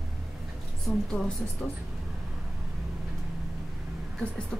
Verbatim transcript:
son todos estos. Entonces esto